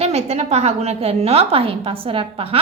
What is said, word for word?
මෙතන පහ ගුණ කරනවා පහෙන් පස්සරක් පහ